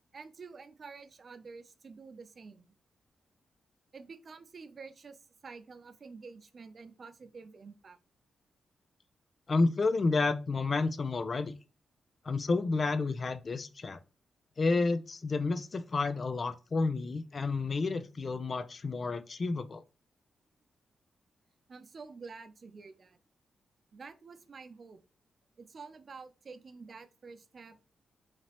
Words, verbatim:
and to encourage others to do the same. It becomes a virtuous cycle of engagement and positive impact. I'm feeling that momentum already. I'm so glad we had this chat. It's demystified a lot for me and made it feel much more achievable. I'm so glad to hear that. That was my hope. It's all about taking that first step,